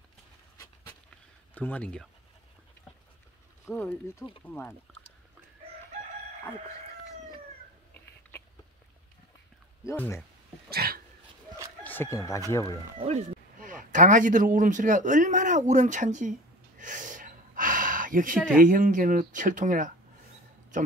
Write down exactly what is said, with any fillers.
두 마리인겨? 그 유튜브만. 아이 그래. 네. 자, 새끼는 다 귀여워요. 강아지들 울음소리가 얼마나 우렁찬지. 아, 역시 대형견의 혈통이라.